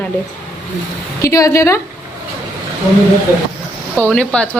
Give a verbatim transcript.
किती वाजले आता? पावणे पाच वाजले.